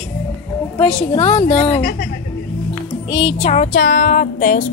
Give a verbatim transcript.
O peixe grandão. E tchau, tchau. Até os